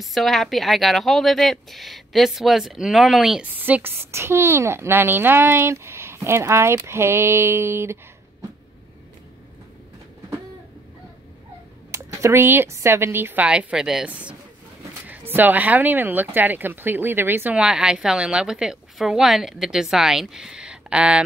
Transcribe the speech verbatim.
So happy I got a hold of it. This was normally sixteen ninety-nine, and I paid three seventy-five for this. So I haven't even looked at it completely. The reason why I fell in love with it, for one, the design. Um,